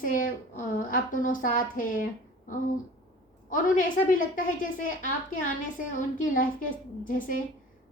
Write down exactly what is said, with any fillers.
से आप दोनों साथ हैं और उन्हें ऐसा भी लगता है जैसे आपके आने से उनकी लाइफ के जैसे